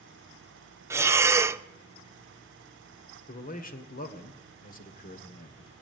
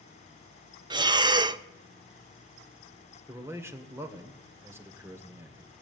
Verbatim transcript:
The relation loving as it appears in life.